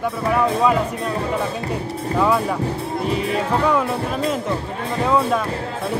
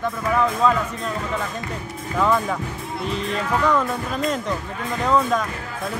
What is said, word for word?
Está preparado igual, así mira cómo está la gente, la banda. Y enfocado en los entrenamientos, metiéndole onda, saliendo